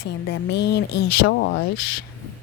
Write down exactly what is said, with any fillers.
the man in charge.